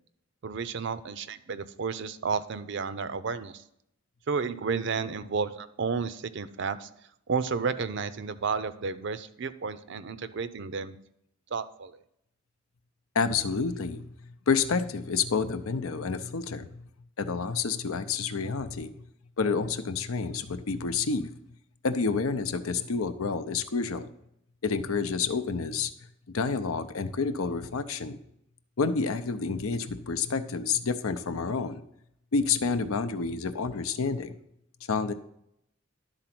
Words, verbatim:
provisional and shaped by the forces often beyond our awareness. True inquiry then involves not only seeking facts, also recognizing the value of diverse viewpoints and integrating them thoughtfully. Absolutely. Perspective is both a window and a filter. It allows us to access reality, but it also constrains what we perceive, and the awareness of this dual role is crucial. It encourages openness, dialogue, and critical reflection. When we actively engage with perspectives different from our own, we expand the boundaries of understanding. Challenge